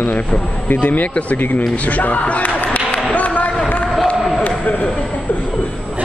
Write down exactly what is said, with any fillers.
Einfach. Ich merke, dass der Gegner nicht so stark ist.